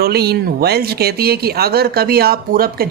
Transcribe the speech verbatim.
Caroline Welch कहती है कि अगर कभी आप पूरब के